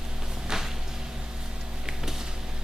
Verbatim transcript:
(no speech)